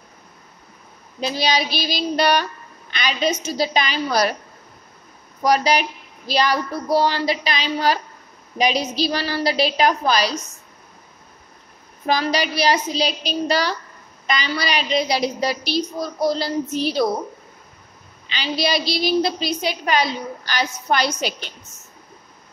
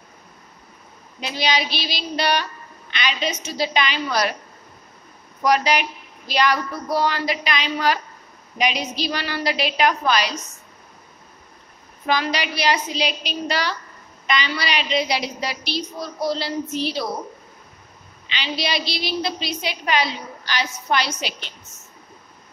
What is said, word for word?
Then we are giving the address to the timer. For that we have to go on the timer that is given on the data files. From that we are selecting the timer address, that is the T four colon zero, and we are giving the preset value as five seconds.